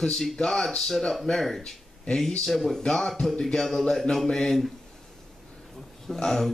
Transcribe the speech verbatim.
Because see, God set up marriage. And he said, what God put together, let no man uh,